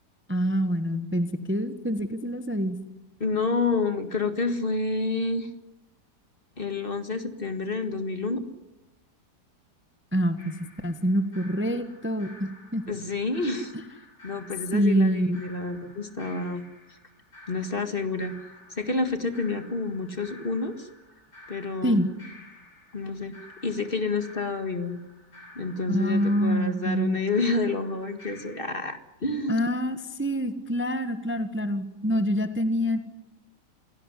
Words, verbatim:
Ah, bueno, pensé que, pensé que sí lo sabías. No, creo que fue el once de septiembre del dos mil uno. Ah, pues estás en lo correcto. Sí, no, pues esa sí la Sí, leí, la verdad no estaba, no estaba segura. Sé que la fecha tenía como muchos unos, pero sí. no sé. Y sé que yo no estaba viva. Entonces ya te podrás dar una Ah, idea de lo joven que soy. Ah. ah, sí, claro, claro, claro. No, yo ya tenía.